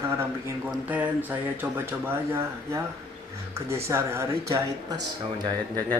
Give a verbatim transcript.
Sekarang bikin konten, saya coba-coba aja ya, kerja sehari-hari jahit pas. Oh, jahit, jahitnya